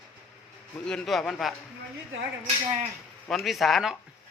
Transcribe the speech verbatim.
มืออื่นตัววันพระวันวิสากับวิชาวันวิสาเนาะ